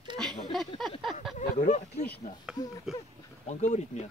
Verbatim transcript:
Я говорю, отлично. Он говорит мне,